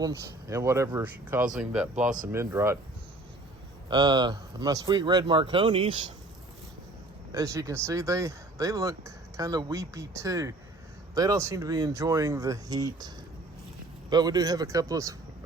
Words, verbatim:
and whatever's causing that blossom end rot. Uh, my sweet red Marconis, as you can see, they they look kind of weepy too. They don't seem to be enjoying the heat, but we do have a couple of